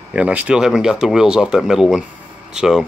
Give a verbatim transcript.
And I still haven't got the wheels off that middle one. So